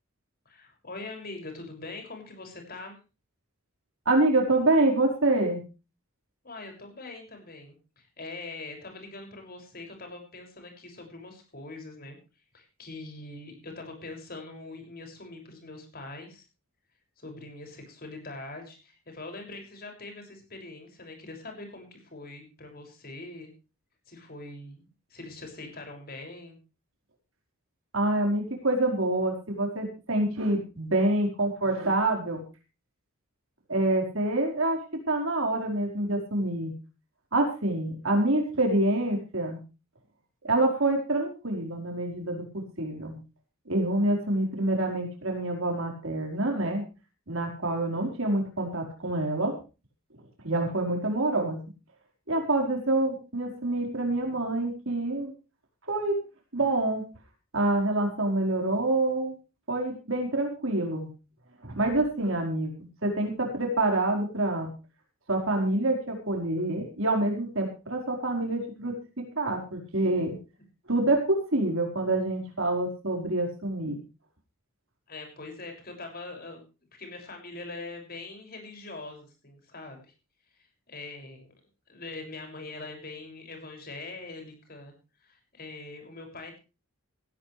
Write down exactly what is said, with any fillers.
Oi, amiga, tudo bem? Como que você tá? Amiga, eu tô bem, e você? Uai, eu tô bem também. É, tava ligando pra você que eu tava pensando aqui sobre umas coisas, né? Que eu tava pensando em me assumir pros meus pais, sobre minha sexualidade. Eu eu lembrei que você já teve essa experiência, né? Queria saber como que foi pra você, se foi, se eles te aceitaram bem. Ai, amiga, que coisa boa. Se você se sente bem, confortável, é, você acho que está na hora mesmo de assumir. Assim, a minha experiência, ela foi tranquila na medida do possível. Eu me assumi primeiramente para minha avó materna, né? Na qual eu não tinha muito contato com ela, e ela foi muito amorosa. E após isso eu me assumi para minha mãe, que foi bom. A relação melhorou, foi bem tranquilo. Mas assim, amigo, você tem que estar preparado para sua família te acolher e ao mesmo tempo para sua família te crucificar, porque tudo é possível quando a gente fala sobre assumir. É, pois é, porque eu tava, ah, porque minha família ela é bem religiosa, assim, sabe? É, é, minha mãe ela é bem evangélica. É, o meu pai